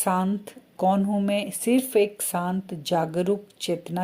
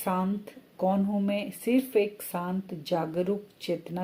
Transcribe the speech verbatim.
शांत कौन हूँ मैं? सिर्फ एक शांत जागरूक चेतना